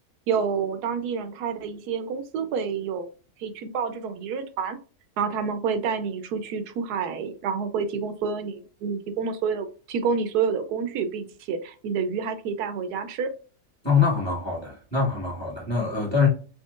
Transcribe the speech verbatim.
有当地人开的一些公司会有可以去报这种一日团，然后他们会带你出去出海，然后会提供所有你你提供的所有的提供你所有的工具，并且你的鱼还可以带回家吃。哦，那还蛮好的，那还蛮好的。那呃，但是